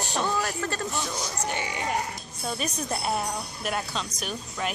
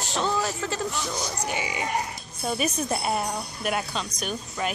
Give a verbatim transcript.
Shorts, look at them shorts, girl. So this is the aisle that I come to right